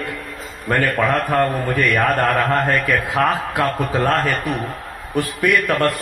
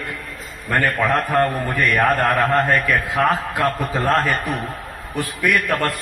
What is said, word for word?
मैंने पढ़ा था वो मुझे याद आ रहा है कि खाक का पुतला है तू, उस पे तबस्सुम